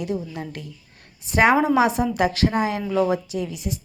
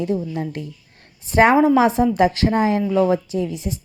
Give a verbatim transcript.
ఇది ఉందండి. శ్రావణ మాసం దక్షిణాయనంలో వచ్చే విశిష్ట